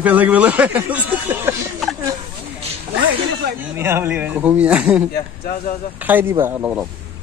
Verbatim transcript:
Feel like we're living. Yeah, 开的吧，老老。